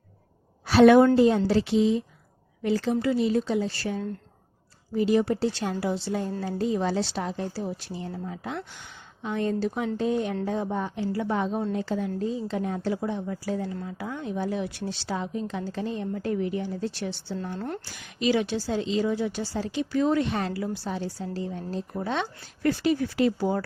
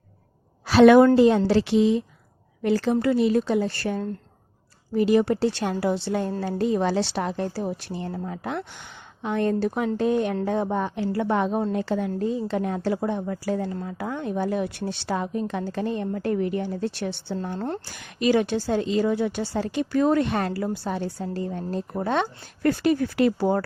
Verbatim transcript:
Hello అండి అందరికీ, welcome to Neelu collection. Video పెట్టి చాలా రోజులు అయిందండి. ఇవాళ స్టాక్ అయితే వచ్చినాయి అన్నమాట. ఎందుకంటే ఎండ బా ఎండలు బాగా ఉన్నాయి కదండి, ఇంకా నేతలు కూడా అవ్వట్లేదు అనమాట. ఇవాళ వచ్చిన స్టాక్, ఇంకా అందుకని ఎమ్మటే వీడియో అనేది చేస్తున్నాను. ఈరోజు వచ్చేసరి ఈరోజు వచ్చేసరికి ప్యూర్ హ్యాండ్లూమ్ సారీస్ అండి. ఇవన్నీ కూడా ఫిఫ్టీ ఫిఫ్టీ బోర్డర్